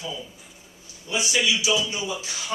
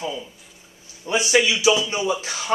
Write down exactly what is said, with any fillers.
home. Let's say you don't know what